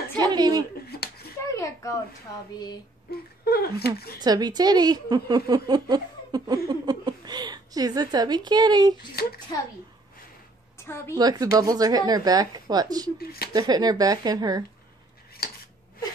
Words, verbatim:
Tubby. There you go, Tubby. Tubby titty. She's a tubby kitty. She's a tubby. Tubby. Look, the bubbles are hitting her back. Watch. They're hitting her back and her